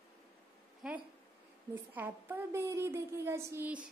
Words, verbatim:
হ্যাঁ, miss Apple বেরি দেখে গেছিস।